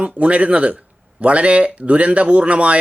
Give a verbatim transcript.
ഉണരുന്നത് വളരെ ദുരന്തപൂർണമായ